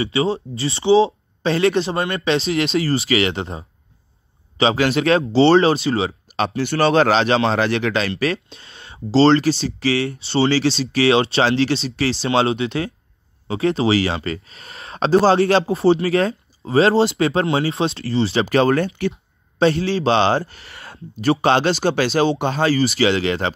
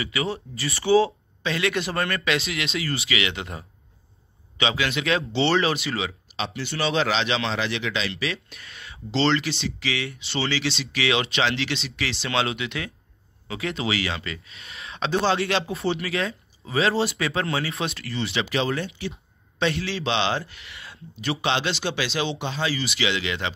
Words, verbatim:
सकते हो जिसको पहले के समय में पैसे जैसे यूज किया जाता था। तो आपका आंसर क्या है? गोल्ड और सिल्वर। आपने सुना होगा राजा महाराजा के टाइम पे गोल्ड के सिक्के, सोने के सिक्के और चांदी के सिक्के इस्तेमाल होते थे। ओके, तो वही यहाँ पे। अब देखो आगे क्या आपको फोर्थ में क्या है? Where was paper money first used. अब क्या बोले कि पहली बार जो कागज का पैसा है वो कहाँ यूज किया गया था।